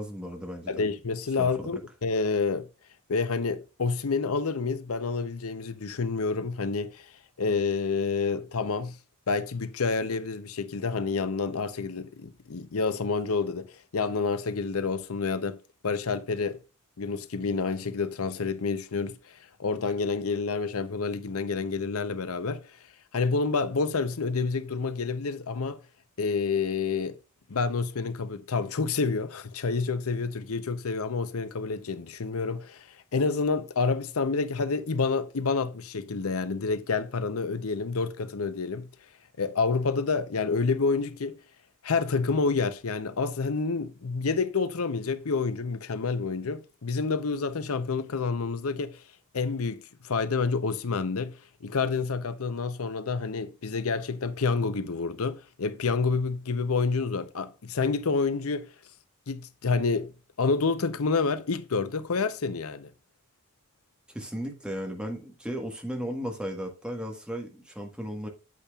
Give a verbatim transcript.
lazım bu arada bence Ya de değişmesi sonuç lazım. olarak. Ee, ve hani Osimhen'i alır mıyız? Ben alabileceğimizi düşünmüyorum. Hani ee, tamam. Belki bütçe ayarlayabiliriz bir şekilde. Hani yandan arsa gelirleri, Yağız Samancıoğlu dedi. Yandan arsa gelirleri olsun veya da Barış Alper'i Yunus gibi yine aynı şekilde transfer etmeyi düşünüyoruz. Oradan gelen gelirler ve Şampiyonlar Ligi'nden gelen gelirlerle beraber. Hani bunun ba- bonservisini ödeyebilecek duruma gelebiliriz ama ee, ben Osimhen'in kabul tam çok seviyor. Çayı çok seviyor, Türkiye'yi çok seviyor ama Osimhen'in kabul edeceğini düşünmüyorum. En azından Arabistan bir de hadi IBAN'a IBAN atmış şekilde yani direkt gel paranı ödeyelim, dört katını ödeyelim. E, Avrupa'da da yani öyle bir oyuncu ki her takıma uyar. Yani aslında yedekte oturamayacak bir oyuncu, mükemmel bir oyuncu. Bizim de bu yıl zaten şampiyonluk kazanmamızdaki en büyük fayda bence Osimhen'di. Icardi'nin sakatlığından sonra da hani bize gerçekten piyango gibi vurdu. E, piyango gibi, gibi bir oyuncunuz var. A- Sen git o oyuncuyu git hani Anadolu takımına ver ilk dörde koyar seni yani. Kesinlikle yani bence Osimhen olmasaydı hatta Galatasaray şampiyon olma